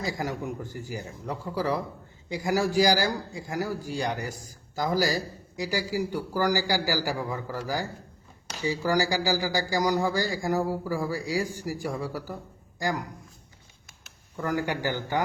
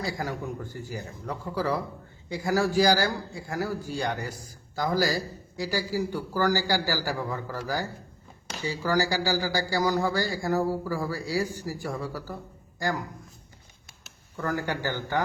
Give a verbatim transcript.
এখানেও গুণ করছি জিআরএম। লক্ষ্য করো এখানেও জিআরএম এখানেও জিআরএস, তাহলে এটা কিন্তু ক্রনিকার ডেল্টা ব্যবহার করা যায়। সেই ক্রনিকার ডেল্টাটা কেমন হবে? এখানে হবে উপরে হবে এস, নিচে হবে কত এম। ক্রনিকার ডেল্টা